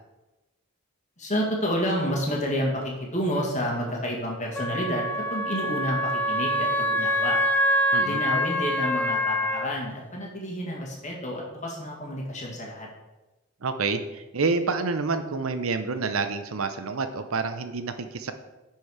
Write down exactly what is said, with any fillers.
Sa totoo lang, mas madali ang pakikitungo sa magkakaibang personalidad kapag inuuna ang pakikinig at pag-unawa. Mm. Linawin din ang mga patakaran at panatilihin ang respeto at bukas na komunikasyon sa lahat. Okay. Eh, paano naman kung may miyembro na laging sumasalungat o parang hindi nakikisa